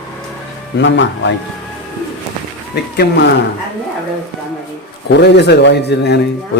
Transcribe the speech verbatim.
എന്നമ്മ വാങ്ങിക്കും വെക്കമ്മ കുറേ ദിവസമൊക്കെ വാങ്ങിച്ചിട്ട് ഞാൻ